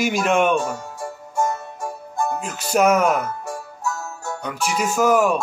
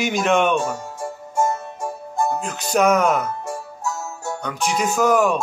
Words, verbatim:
Oui, Milord. Mieux que ça. Un petit effort.